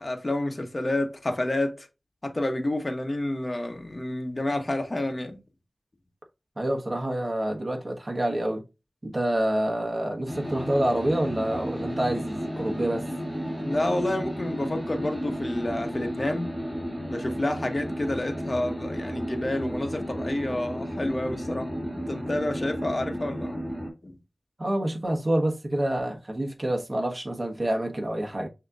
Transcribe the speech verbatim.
افلام ومسلسلات، حفلات، حتى بقى بيجيبوا فنانين آه، من جميع انحاء العالم يعني. ايوه بصراحه يا دلوقتي بقت حاجه عاليه قوي. انت نفسك تروح دوله عربيه ولا ولا انت عايز اوروبيه بس؟ لا والله أنا ممكن بفكر برضو في ال- في لبنان. بشوف لها حاجات كده لقيتها يعني جبال ومناظر طبيعية حلوة أوي الصراحة. أنت متابع شايفها عارفها ولا؟ اه بشوفها صور بس كده خفيف كده، بس ما اعرفش مثلا فيها اماكن او اي حاجه.